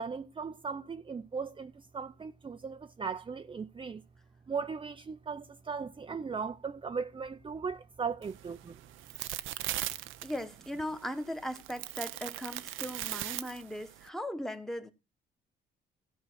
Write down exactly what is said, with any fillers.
Learning from something imposed into something chosen which naturally increase motivation, consistency, and long-term commitment toward self-improvement. Yes, you know, another aspect that uh, comes to my mind is how blended